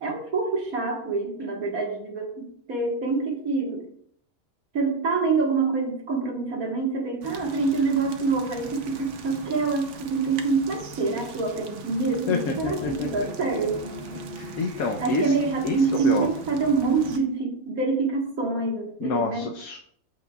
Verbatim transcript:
É um pouco chato isso, na verdade, de você ter sempre que. Você tá lendo alguma coisa descompromissadamente, você pensa, ah, aprendi um negócio novo, aí você fica com aquela, pensando, mas será que eu aprendi mesmo? Será que isso é sério? Então, aí esse, é meio chato, esse é o meu. Tem que fazer um monte de verificações. Nossa,